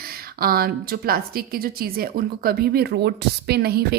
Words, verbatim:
जो प्लास्टिक की जो चीज़ें उनको कभी भी रोड्स पे नहीं फेंक